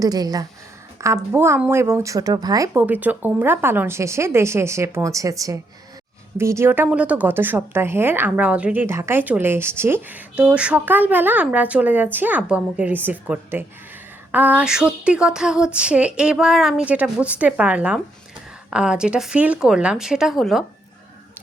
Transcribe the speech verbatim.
আলহামদুলিল্লাহ, আব্বু আম্মু এবং ছোট ভাই পবিত্র ওমরা পালন শেষে দেশে এসে পৌঁছেছে। ভিডিওটা মূলত গত সপ্তাহের। আমরা অলরেডি ঢাকায় চলে এসেছি। তো সকালবেলা আমরা চলে যাচ্ছি আব্বু আম্মুকে রিসিভ করতে। সত্যি কথা হচ্ছে এবার আমি যেটা বুঝতে পারলাম, যেটা ফিল করলাম সেটা হলো